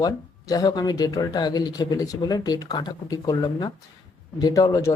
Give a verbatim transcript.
One. যাই হোক আমি ডেটলটা আগে লিখে ফেলেছি বলে ডেট কাটাকুটি করলাম না। ডেটল ও